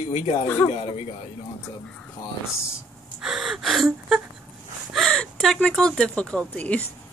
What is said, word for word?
We got it, we got it, we got it. You don't have to pause. Technical difficulties.